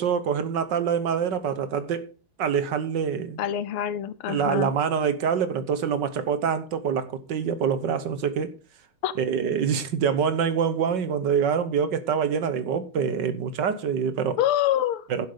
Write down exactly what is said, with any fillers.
coger una tabla de madera para tratar de alejarle Alejarlo, la, la ajá. mano del cable, pero entonces lo machacó tanto por las costillas, por los brazos, no sé qué. Eh, llamó al nueve uno uno y cuando llegaron vio que estaba llena de golpes, el muchacho, y, pero, ¡Oh! pero